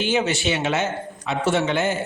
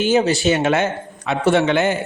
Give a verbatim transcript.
விஷயங்களை, அற்புதங்களை